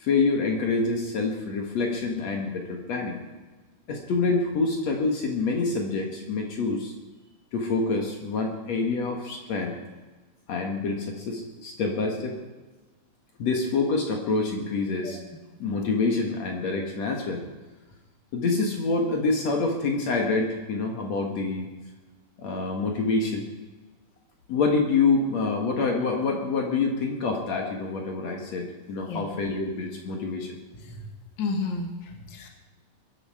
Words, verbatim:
Failure encourages self reflection and better planning. A student who struggles in many subjects may choose to focus one area of strength and build success step by step. This focused approach increases motivation and direction as well. So this is what this sort of things I read, you know, about the uh, motivation. What did you, uh, what, I, what what what do you think of that? You know, whatever I said, you know, Yeah. how failure builds motivation. Mm-hmm.